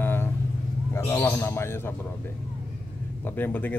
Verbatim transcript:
nggak tahu lah namanya sabar robek, tapi yang penting